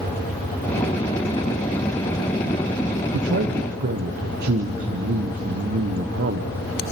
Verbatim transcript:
Try to